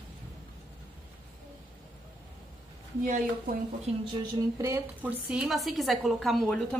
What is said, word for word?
E aí eu ponho um pouquinho de gergelim preto por cima. Se quiser colocar molho também.